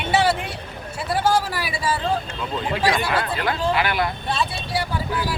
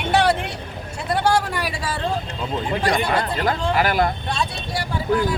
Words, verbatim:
రెండవది చంద్రబాబు నాయుడు గారు ముప్పై సంవత్సరాలు రాజకీయ పరిపాలన